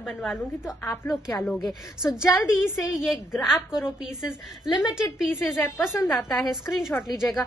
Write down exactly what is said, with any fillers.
बनवा लूंगी, तो आप लोग क्या लोगे? सो so, जल्दी से ये ग्रैब करो पीसेस, लिमिटेड पीसेस है, पसंद आता है स्क्रीनशॉट लीजिएगा।